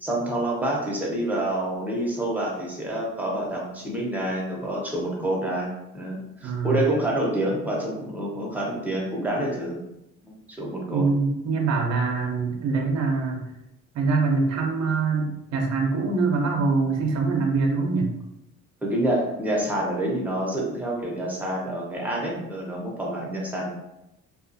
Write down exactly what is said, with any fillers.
Xong Thalabak thì sẽ đi vào, đi sâu vào thì sẽ có bảo tàng Hồ Chí Minh này, rồi có chùa Một Cột này. Ừ. À, Khu đấy cũng khá nổi tiếng và cũng, cũng khá nổi tiếng, cũng đáng để thử, chùa Một ừ, Cột. nghe bảo là đấy là thành ra còn được thăm ờ, nhà sàn cũ nơi mà bác Hồ sinh sống và làm việc đúng không nhỉ? Và cái nhà nhà sàn ở đấy thì nó dựng theo kiểu nhà sàn ở Nghệ An ấy, ừ, nó cũng phỏng lại nhà sàn.